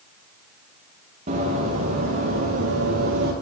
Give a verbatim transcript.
(no speech)